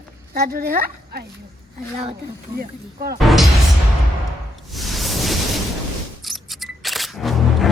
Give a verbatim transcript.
સાચું રે હા લાવો તમે ફોન કરી કરો